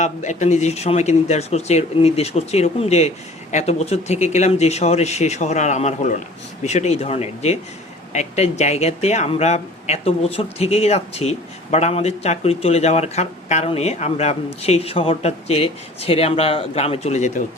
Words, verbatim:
একটা নির্দিষ্ট সময়কে নির্দেশ করছে নির্দেশ করছে এরকম যে এত বছর থেকে গেলাম যে শহরে, সে শহর আর আমার হলো না। বিষয়টা এই ধরনের যে একটা জায়গাতে আমরা এত বছর থেকে যাচ্ছি, বাট আমাদের চাকরি চলে যাওয়ার কারণে আমরা সেই শহরটা ছেড়ে ছেড়ে আমরা গ্রামে চলে যেতে হচ্ছে।